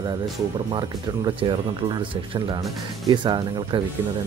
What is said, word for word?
അതായത് സൂപ്പർ മാർക്കറ്റിനോട് ചേർന്നിട്ടുള്ളൊരു സെക്ഷനിലാണ് ഈ സാധനങ്ങളൊക്കെ വിൽക്കുന്നത്.